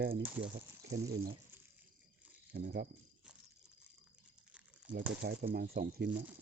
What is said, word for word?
แค่นิดเดียวครับแค่นี้เองครับเห็นไหมครับเราจะใช้ประมาณสองชิ้นนะ